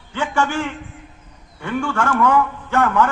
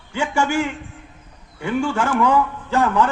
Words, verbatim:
ये कभी हिंदू धर्म हो या हमारे